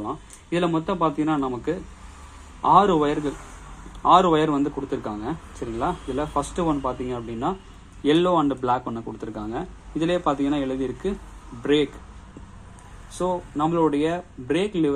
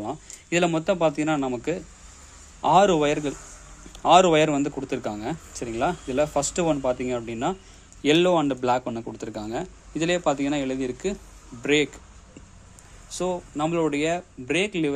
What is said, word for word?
இதில் மொத்தம் பார்த்தீங்கன்னா நமக்கு ஆறு ஒயர்கள் ஆறு ஒயர் வந்து கொடுத்துருக்காங்க சரிங்களா. இதில் ஃபஸ்ட்டு ஒன் பார்த்தீங்க அப்படின்னா எல்லோ அண்ட் பிளாக் ஒன்று கொடுத்துருக்காங்க. இதிலே பார்த்தீங்கன்னா எழுதியிருக்கு பிரேக். ஸோ நம்மளுடைய பிரேக்